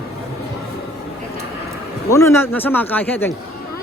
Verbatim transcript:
我都那那什么改开的。